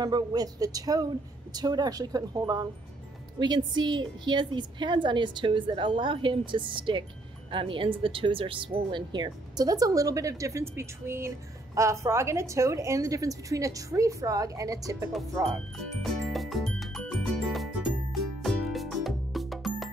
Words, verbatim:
Remember with the toad, the toad actually couldn't hold on. We can see he has these pads on his toes that allow him to stick. Um, the ends of the toes are swollen here. So that's a little bit of difference between a frog and a toad, and the difference between a tree frog and a typical frog.